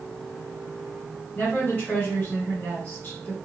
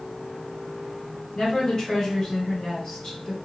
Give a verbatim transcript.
Never the treasures in her nest, the